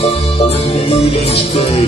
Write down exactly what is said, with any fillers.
Moon of today.